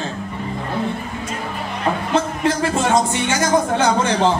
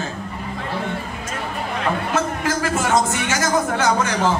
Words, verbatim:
มันไม่เปิดห้องสีกันนะเขาเสร็จแล้วไม่ได้บอก